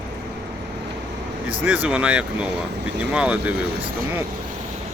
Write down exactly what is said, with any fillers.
І знизу вона як нова. Піднімали, дивились. Тому